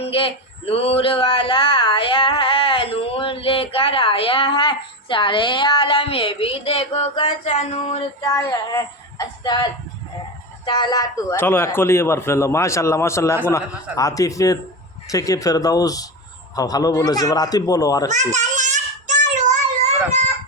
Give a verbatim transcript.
नूर वाला आया है, नूर लेकर आया है, सारे आलम ये भी देखो कैसा नूर आया है। চলো এক কলি এবার ফেললো। মাশাআল্লাহ মাশাআল্লাহ। এখন আতিফের থেকে ফেরদাউস ভালো বলেছে, এবার আতিফ বলো আর একটু।